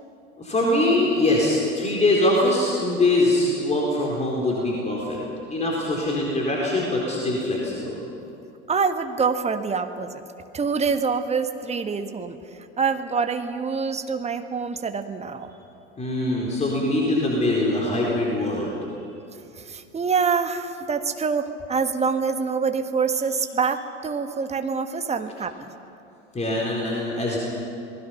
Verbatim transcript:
For me, yes, three days office, two days work from home would be perfect. Enough social interaction, but still flexible. I would go for the opposite. Two days office, three days home. I've got a used to my home setup now. Hmm, so we meet in the middle, the hybrid world. Yeah, that's true. As long as nobody forces back to full time office, I'm happy. Yeah, and, and as